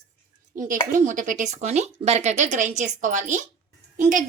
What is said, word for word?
ఇంకా ఇప్పుడు మూత పెట్టేసుకొని బరకగా గ్రైండ్ చేసుకోవాలి. ఇంకా